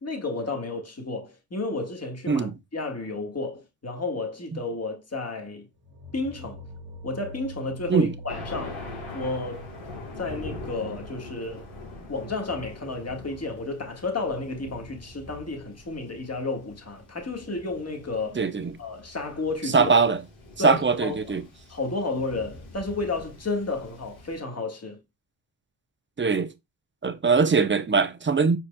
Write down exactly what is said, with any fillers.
那个我倒没有吃过，因为我之前去马来嗯西亚旅游过，然后我记得我在槟城，我在槟城的最后一嗯个晚上，我在那个就是网站上面看到人家推荐，我就打车到了那个地方去吃当地很出名的一家肉骨茶，它就是用那个对对，呃砂锅去做的，沙包的砂对，锅，对对好对好多好多人，但是味道是真的很好，非常好吃。对，呃，而且买买他们